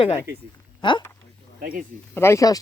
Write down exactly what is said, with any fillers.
হ্যাঁ রাইখা